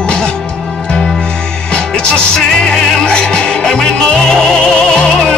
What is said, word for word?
It's a sin, and we know